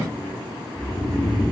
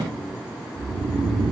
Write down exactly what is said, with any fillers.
(no speech)